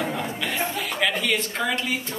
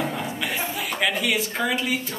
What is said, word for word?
And he is currently